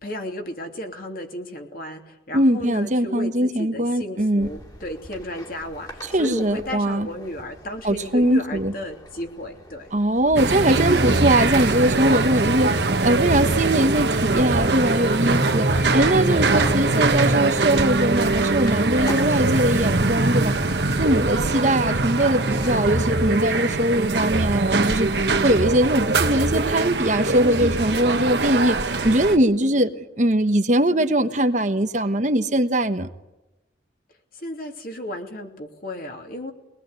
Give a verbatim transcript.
培养一个比较健康的金钱观，然嗯，后呢，培养健去为康金自己的钱观，幸嗯，福对添砖加瓦，所以我会确实，带上哇，我女儿当好成一个育儿充足。的机会，对。哦，这还真不错啊，像你这个生活中有一些呃非常新的一些体验啊，非常有意思。哎，那就是说，其实现在这个社会中呢，还是有蛮多一些外界的眼光，对吧？父母的期待啊，同辈的比较，尤其可能在这个收入方面啊，然后就是会有一些这种不同的一些攀比啊，社会对成功的这个定义。你觉得你就是嗯，以前会被这种看法影响吗？那你现在呢？现在其实完全不会哦，因为